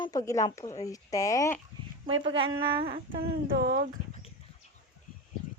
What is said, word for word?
Pagilang po ite. May pagaan na atong dog.